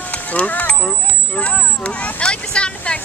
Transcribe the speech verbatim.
I like the sound effects.